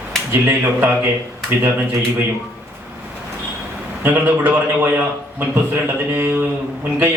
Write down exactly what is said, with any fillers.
ജില്ലയിലൊട്ടാകെ വിതരണം ചെയ്യുകയും ഞങ്ങളുടെ ഇവിടെ പറഞ്ഞു പോയ മുൻ പ്രസിഡന്റ് അതിന് മുൻകൈ